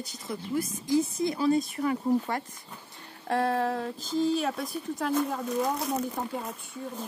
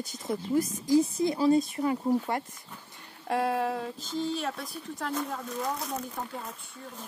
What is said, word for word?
Petite repousse. Ici on est sur un kumquat euh, qui a passé tout un hiver dehors dans des températures. Donc